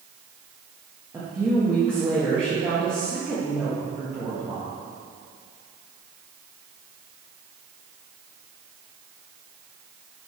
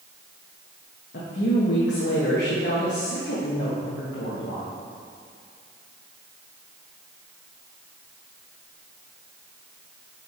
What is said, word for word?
A few weeks later, she found a second note on her door block.